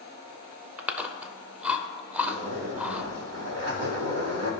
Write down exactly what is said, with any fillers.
(no speech)